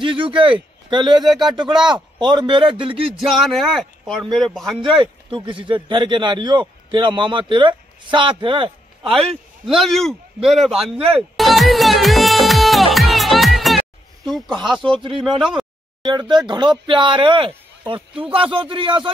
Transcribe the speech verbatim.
जीजू के कलेजे का टुकड़ा और मेरे दिल की जान है। और मेरे भांजे तू किसी से डर के ना रहियो, तेरा मामा तेरे साथ है। आई लव यू मेरे भांजे। I love you. तू कहाँ सोच रही मैडम, तेरे घड़ो प्यार है और तू कहाँ सोच रही है